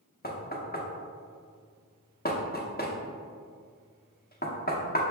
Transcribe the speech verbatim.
(no speech)